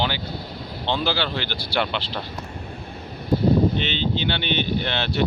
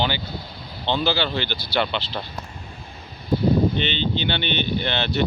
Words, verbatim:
অনেক অন্ধকার হয়ে যাচ্ছে চারপাশটা। এই ইনানি যে